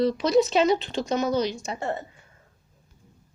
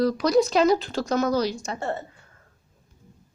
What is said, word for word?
Polis kendi tutuklamalı o yüzden. Evet.